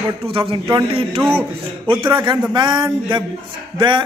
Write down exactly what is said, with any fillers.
For two thousand twenty-two, Uttarakhand, the man, the the